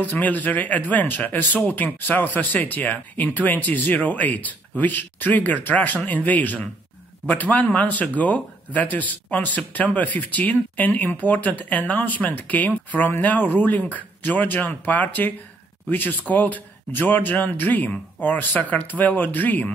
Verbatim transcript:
military adventure assaulting South Ossetia in two thousand eight, which triggered Russian invasion. But one month ago, that is on September fifteenth, an important announcement came from now ruling Georgian party, which is called Georgian Dream or Sakartvelo Dream.